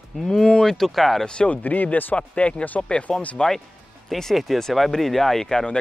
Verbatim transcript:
muito, cara. Seu drible, a sua técnica, a sua performance vai... Tem certeza, você vai brilhar aí, cara.